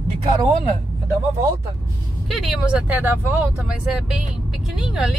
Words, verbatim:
de carona, dar uma volta. Queríamos até dar a volta, mas é bem pequenininho ali.